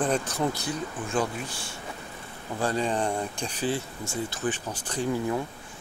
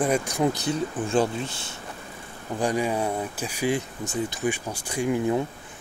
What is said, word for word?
Balade tranquille aujourd'hui. On va aller à un café, vous allez trouver je pense très mignon.